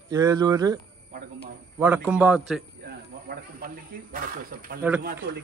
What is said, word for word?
Eloor വടക്കുംഭാഗത്ത്